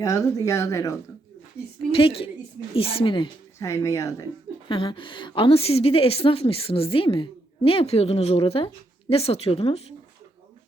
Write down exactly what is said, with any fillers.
Yağlı da Yağder oldu. İsmini Peki söyle, ismini. ismini. Sayma Yağder. Ama siz bir de esnafmışsınız değil mi? Ne yapıyordunuz orada? Ne satıyordunuz?